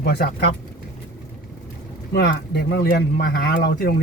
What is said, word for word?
อุปสรรคครับเมื่อเด็กนักเรียนมาหาเราที่โรงเรียน